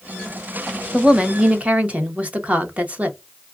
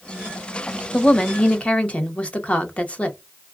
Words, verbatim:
The woman, Nina Carrington, was the cog that slipped.